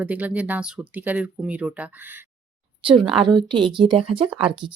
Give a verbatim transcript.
দেখলাম যে না সত্যিকারের কুমির ওটা। চলুন আরো একটু এগিয়ে দেখা যাক আর কি, কি